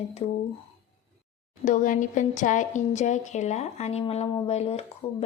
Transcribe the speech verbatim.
तू दोघांनी पण चाय एन्जॉय केला आणि मला मोबाईलवर खूप